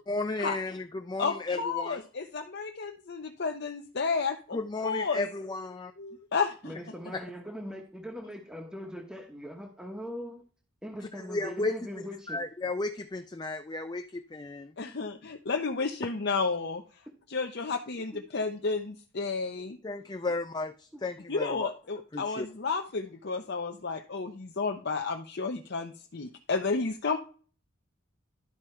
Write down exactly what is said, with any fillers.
morning. Good morning, everyone. It's Americans Independence Day. Good morning, everyone. Minister Mary, you're gonna make you're gonna make um, Jojo get you a whole Independence Day. We are wakekeeping tonight. We are wakekeeping tonight. We are wakekeeping. Let me wish him now, Jojo, happy Independence Day. Thank you very much. Thank you. You very know what? Much. I was laughing because I was like, oh, he's on, but I'm sure he can't speak, and then he's come.